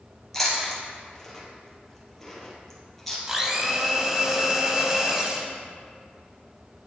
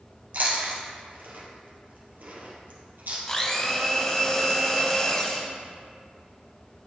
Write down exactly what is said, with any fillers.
(no speech)